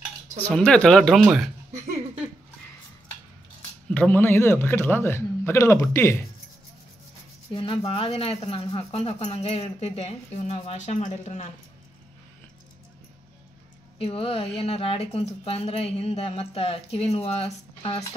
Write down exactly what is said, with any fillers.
ಸಂದೆ ಐತಲ್ಲ ಡ್ರಮ್ ಡ್ರಮ್ಮನ ಇದು ಬಕೆಟ್ ಅಲ್ಲ ಅದು ಬಕೆಟ್ ಅಲ್ಲ ಬುಟ್ಟಿ ಇವನ್ನ ಭಾಳ ದಿನ ಆಯ್ತು ನಾನು ಹಾಕೊಂಡು ಹಾಕೊಂಡು ಹಂಗೆ ಇಡ್ತಿದ್ದೆ ಇವನ್ನ ವಾಶ ಮಾಡಿಲ್ರಿ ನಾನು ಇವು ಏನಾರ ಆಡಿ ಕುಂತಪ್ಪ ಅಂದ್ರೆ ಹಿಂದೆ ಮತ್ತು ಕಿವಿ ನೋವು